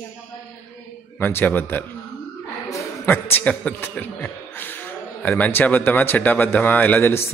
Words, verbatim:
మంచి అబద్ధాలు మంచి అబద్ధాలు అది మంచి అబద్ధమా చెడ్డ అబద్ధమా ఎలా తెలుస్తుంది?